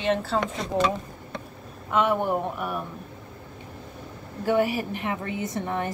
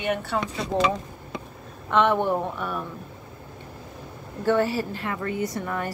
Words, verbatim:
uncomfortable, I will um, go ahead and have her euthanize.